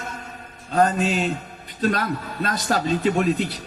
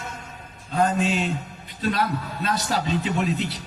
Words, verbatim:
ni tutunan la stabilité politique.